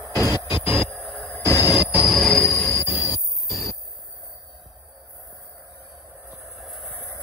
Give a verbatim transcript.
(no speech)